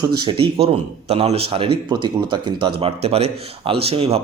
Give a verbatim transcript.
শুধু সেটিই করুন, তা নাহলে শারীরিক প্রতিকূলতা কিন্তু আজ বাড়তে পারে। আলসেমি ভাব